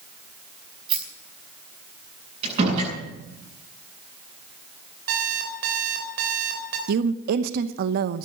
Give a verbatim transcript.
You instance alone